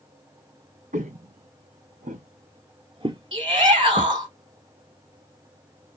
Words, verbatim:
Yeah!